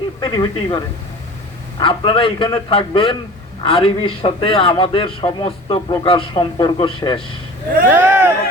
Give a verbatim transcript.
ইত্যাদি হইতেই পারে। আপনারা এখানে থাকবেন, আরবির সাথে আমাদের সমস্ত প্রকার সম্পর্ক শেষ।